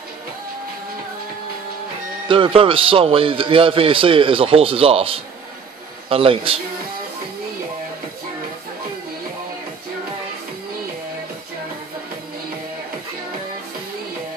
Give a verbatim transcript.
They're a favourite song when you, the only thing you see is a horse's arse and links.